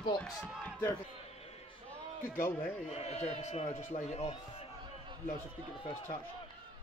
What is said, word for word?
box. Derek, good goal there. Derek Snow just laid it off. Low, so didn't get the first touch.